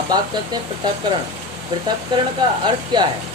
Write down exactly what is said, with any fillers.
बात करते हैं पृथक्करण। पृथक्करण का अर्थ क्या है?